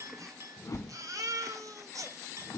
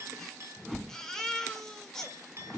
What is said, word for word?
(no speech)